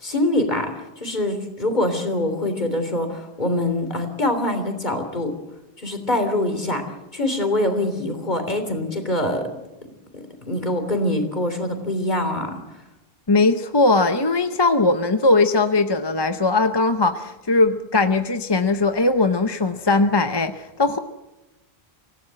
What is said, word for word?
心里吧，就是如果是我会觉得说，我们呃调换一个角度，就是代入一下，确实我也会疑惑，哎，怎么这个你跟我跟你跟我说的不一样啊？没错，因为像我们作为消费者的来说啊，刚好就是感觉之前的时候，哎，我能省三百，哎，到后